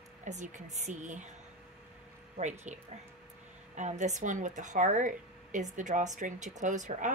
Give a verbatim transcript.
as you can see right here. Um, this one with the heart is the drawstring to close her